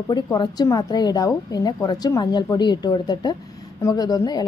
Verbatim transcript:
പൊടി കുറച്ച് മാത്രമേ ഇടാവൂ. പിന്നെ കുറച്ച് മഞ്ഞൾപ്പൊടി ഇട്ട് കൊടുത്തിട്ട് നമുക്ക് ഇതൊന്ന്